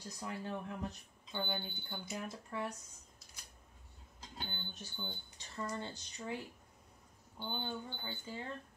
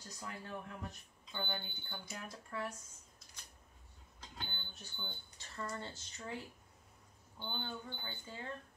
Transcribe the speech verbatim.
just so I know how much further I need to come down to press. And I'm just going to turn it straight on over right there.